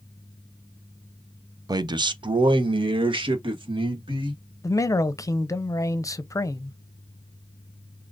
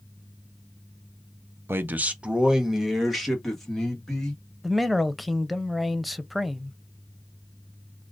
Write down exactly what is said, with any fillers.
By destroying the airship if need be? The Mineral Kingdom reigns supreme.